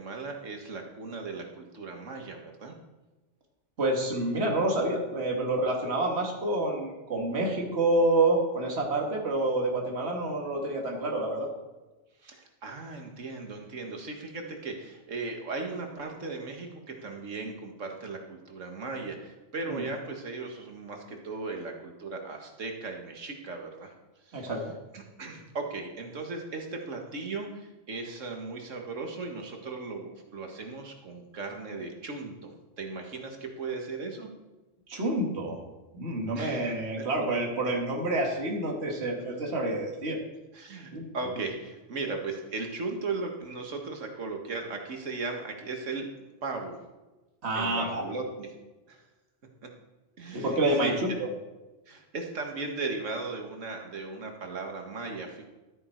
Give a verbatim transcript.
Guatemala es la cuna de la cultura maya, ¿verdad? Pues mira, no lo sabía. Me lo relacionaba más con, con México, con esa parte, pero de Guatemala no, no lo tenía tan claro, la verdad. Ah, entiendo, entiendo. Sí, fíjate que eh, hay una parte de México que también comparte la cultura maya, pero Mm, ya pues ellos son más que todo de la cultura azteca y mexica, ¿verdad? exacto. Ok, entonces este platillo es ah, muy sabroso y nosotros lo, lo hacemos con carne de chunto. ¿Te imaginas qué puede ser eso? Chunto. Mm, no me. Claro, por el, por el nombre así no te, sé- no te sabría decir. Chunto. Ok, mira, pues el chunto es lo que nosotros a coloquial, aquí se llama, aquí es el pavo, el Ah, vale. guajolote. ¿Y por qué le llamáis Sí, es, chunto? es también derivado de una, de una palabra maya.